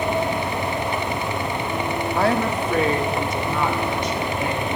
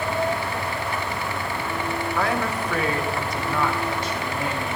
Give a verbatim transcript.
I am afraid I did not mention A.